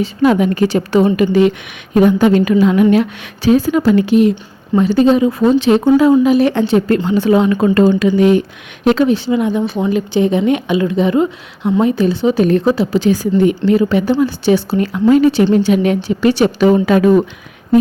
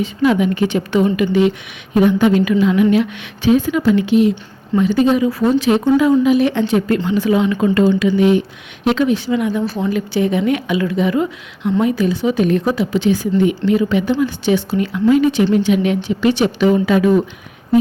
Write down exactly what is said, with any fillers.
విశ్వనాథానికి చెప్తూ ఉంటుంది. ఇదంతా వింటున్న అనన్య చేసిన పనికి మరిది గారు ఫోన్ చేయకుండా ఉండాలి అని చెప్పి మనసులో అనుకుంటూ ఉంటుంది. ఇక విశ్వనాథం ఫోన్ లిఫ్ట్ చేయగానే అల్లుడు గారు, అమ్మాయి తెలుసో తెలియకో తప్పు చేసింది, మీరు పెద్ద మనసు చేసుకుని అమ్మాయిని క్షమించండి అని చెప్పి చెప్తూ ఉంటాడు.